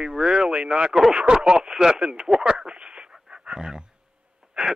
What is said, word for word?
we rarely knock over all seven dwarfs. Wow.